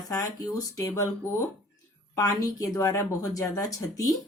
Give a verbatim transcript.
था कि उस टेबल को पानी के द्वारा बहुत ज़्यादा क्षति